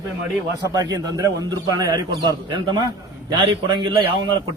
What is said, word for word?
ಮಾಡಿ ವಾಟ್ಸಪ್ ಹಾಕಿ ಅಂತಂದ್ರೆ ಒಂದ್ ರೂಪಾಯಿನ ಯಾರಿಗೆ ಕೊಡಬಾರ್ದು. ಎಂತಮ್ಮ ಯಾರಿಗೆ ಕೊಡಂಗಿಲ್ಲ, ಯಾವನಾರ